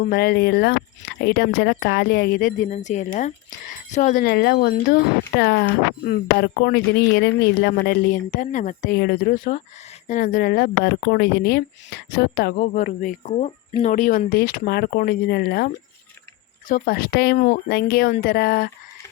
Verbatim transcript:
ಮನೆಯಲ್ಲಿ ಎಲ್ಲ ಐಟಮ್ಸ್ ಎಲ್ಲ ಖಾಲಿಯಾಗಿದೆ ದಿನಸಿ ಎಲ್ಲ. ಸೊ ಅದನ್ನೆಲ್ಲ ಒಂದು ಬರ್ಕೊಂಡಿದ್ದೀನಿ ಏನೇನು ಇಲ್ಲ ಮನೆಯಲ್ಲಿ ಅಂತ ನಮ್ಮ ಅತ್ತೆ ಹೇಳಿದ್ರು. ಸೊ ನಾನು ಅದನ್ನೆಲ್ಲ ಬರ್ಕೊಂಡಿದ್ದೀನಿ. ಸೊ ತಗೊಬರಬೇಕು ನೋಡಿ, ಒಂದಿಷ್ಟು ಮಾಡ್ಕೊಂಡಿದ್ದೀನಲ್ಲ. ಸೊ ಫಸ್ಟ್ ಟೈಮು ನನಗೆ ಒಂಥರ